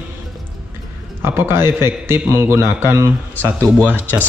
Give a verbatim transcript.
Apakah efektif menggunakan satu buah cas